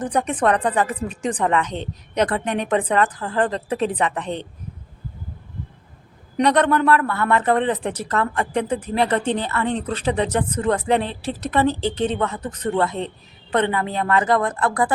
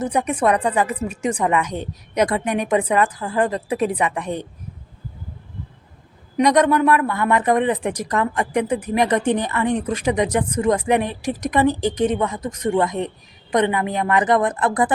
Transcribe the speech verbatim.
दुचाकी स्वाराचा जागीच मृत्यू झाला आहे। या घटनेने परिसरात हळहळ व्यक्त केली जात आहे। नगर मनमाड महामार्गावरील रस्त्याचे काम अत्यंत धीम्या गतीने आणि निकृष्ट दर्जात सुरू असल्याने ठिकठिकाणी एकेरी वाहतूक सुरू आहे। परिणामी या मार्गावर अपघात